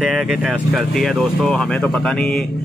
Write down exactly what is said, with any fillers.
है कि टेस्ट करती है दोस्तों, हमें तो पता नहीं